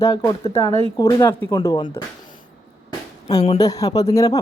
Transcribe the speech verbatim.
ഇതാക്കി കൊടുത്തിട്ടാണ് ഈ കുറി നടത്തിക്കൊണ്ട് പോകുന്നത്. അതുകൊണ്ട് അപ്പോൾ അതിങ്ങനെ